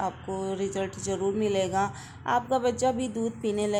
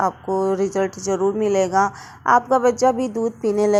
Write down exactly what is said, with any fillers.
आपको रिज़ल्ट ज़रूर मिलेगा। आपका बच्चा भी दूध पीने लगे